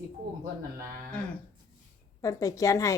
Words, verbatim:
สิภูมิเพิ่นนั่นล่ะอืมเพิ่นไปเขียนให้